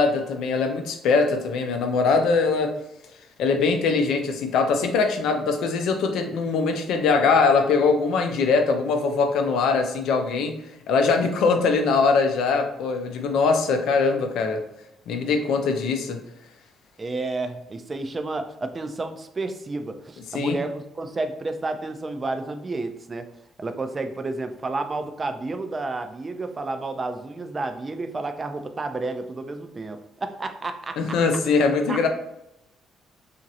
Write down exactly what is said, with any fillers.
também, ela é muito esperta também, minha namorada, ela, ela é bem inteligente, assim, tá, tá sempre atinada das coisas. Às vezes eu tô tendo, num momento de T D A H, ela pegou alguma indireta, alguma fofoca no ar, assim, de alguém, ela já me conta ali na hora já, pô, eu digo, nossa, caramba, cara, nem me dei conta disso. É, isso aí chama atenção dispersiva. Sim. A mulher consegue prestar atenção em vários ambientes, né? Ela consegue, por exemplo, falar mal do cabelo da amiga, falar mal das unhas da amiga e falar que a roupa tá brega, tudo ao mesmo tempo. Sim, é muito engraçado.